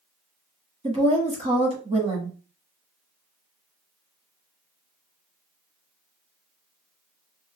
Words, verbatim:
The boy was called Willem.